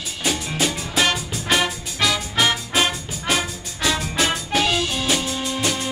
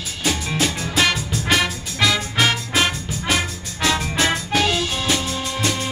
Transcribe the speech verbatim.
(no speech)